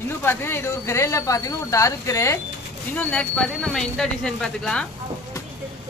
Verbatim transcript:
இன்னும் பாத்தீங்கன்னா இது ஒரு கிரேல பாத்தீங்கன்னா ஒரு டார்க் கிரே. இன்னும் நெக்ஸ்ட் பாத்தீங்கன்னா நம்ம இந்த டிசைன் பாத்துக்கலாம்.